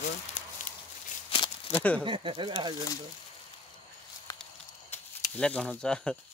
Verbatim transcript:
Lihat kan, Cak.